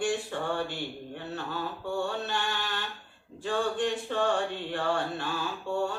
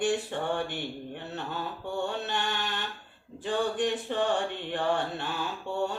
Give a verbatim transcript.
Jogeshwari Annapurna Jogeshwari Annapurna